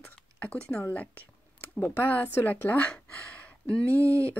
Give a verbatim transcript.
à côté d'un lac. Bon, pas ce lac-là, mais